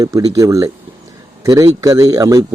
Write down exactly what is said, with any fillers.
பிடிக்கவில்லை. திரைக்கதை அமைப்பு